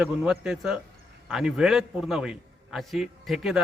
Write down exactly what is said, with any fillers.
गुणवत्तेचं आणि वेळेत पूर्ण होईल अशी ठेकेदार